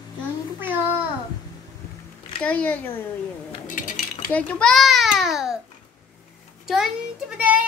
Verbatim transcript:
Jangan lupa ya. Jangan ya ya ya. Jangan lupa. Jangan cepat deh.